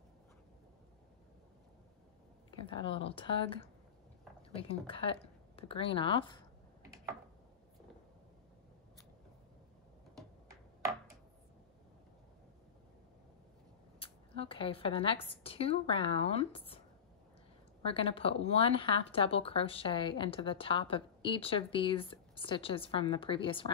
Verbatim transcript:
Give that a little tug. We can cut the grain off. Okay, for the next two rounds, we're gonna put one half double crochet into the top of each of these stitches from the previous round.